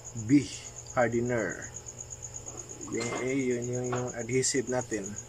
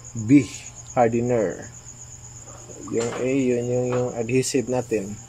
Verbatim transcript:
B, hardener. Yung A, yun yung, yung adhesive natin.